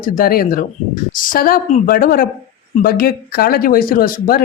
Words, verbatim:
ಇದ್ದಾರೆ ಎಂದರು. ಸದಾ ಬಡವರ ಬಗ್ಗೆ ಕಾಳಜಿ ವಹಿಸಿರುವ ಸುಬ್ಬಾರೆಡ್ಡಿ